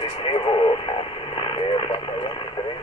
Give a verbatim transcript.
Positivo. É,